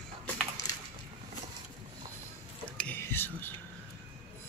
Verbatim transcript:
Okay, so